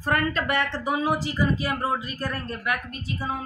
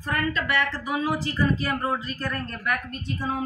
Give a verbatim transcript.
front back दोनों chicken की embroidery करेंगे, बैक भी चिकन